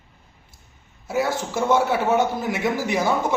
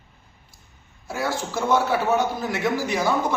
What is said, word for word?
अरे यार शुक्रवार का अठवाड़ा तुमने निगम ने दिया ना उनको